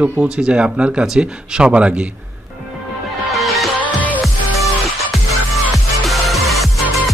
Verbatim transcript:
পৌঁছে যায় আপনার কাছে সবার আগে।